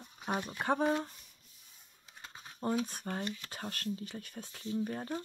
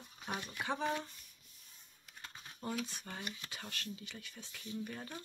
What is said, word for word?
Also Cover und zwei Taschen, die ich gleich festkleben werde.